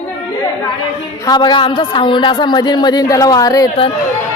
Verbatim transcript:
हा बघा आमचा साऊंड असा मधीन मधीन त्याला वारे येतात.